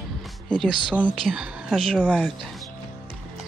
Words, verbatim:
рисунки оживают.